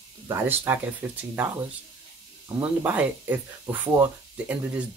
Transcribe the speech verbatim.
buy this stock at fifteen dollars. I'm willing to buy it if before the end of this